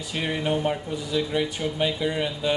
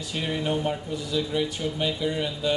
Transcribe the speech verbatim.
Here, you know, Marcos is a great shot maker, and uh,